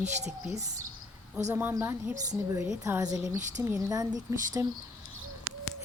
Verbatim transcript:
içtik biz. O zaman ben hepsini böyle tazelemiştim, yeniden dikmiştim.